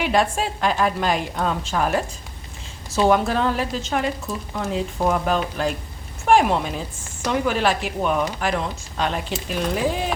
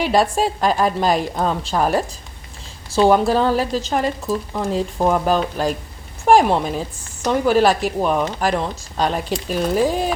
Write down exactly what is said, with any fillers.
That's it. I add my um, shallot. So I'm gonna let the shallot cook on it for about like five more minutes. Some people they like it raw. I don't. I like it a little